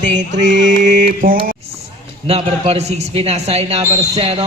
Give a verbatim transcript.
Three points. Number forty-six, Pinasay. Number zero.